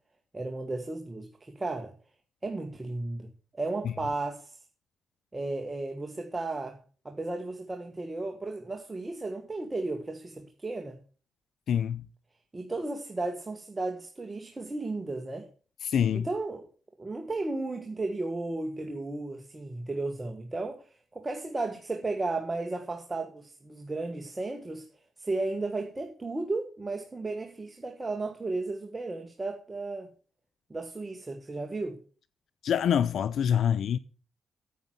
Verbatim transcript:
Era uma dessas duas. Porque, cara, é muito lindo. É uma paz. É, é, você tá. Apesar de você estar no interior, por exemplo, na Suíça não tem interior, porque a Suíça é pequena. Sim, E todas as cidades são cidades turísticas e lindas, né? sim, Então, não tem muito interior, interior, assim, interiorzão. Então, qualquer cidade que você pegar mais afastada dos, dos grandes centros, você ainda vai ter tudo, mas com benefício daquela natureza exuberante da, da, da Suíça, que você já viu? já, não, foto já aí.